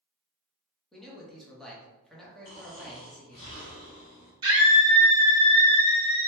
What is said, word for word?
We knew what these were like, for not very far away is a